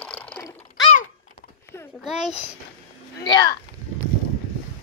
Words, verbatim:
So guys, yeah.